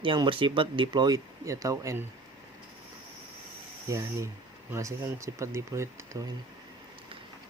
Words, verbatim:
yang bersifat diploid atau N. Ya nih, menghasilkan sifat diploid atau N.